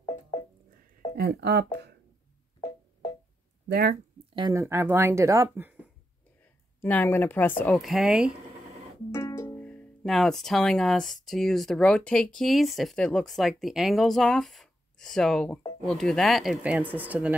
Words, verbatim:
and up there, and then I've lined it up. Now I'm going to press OK. Now it's telling us to use the rotate keys if it looks like the angle's off, so we'll do that. Advances to the next